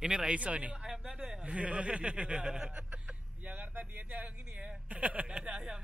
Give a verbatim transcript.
Ini Raiso nih. Ayam dada ya? Di Jakarta dietnya yang gini ya. Dada ayam.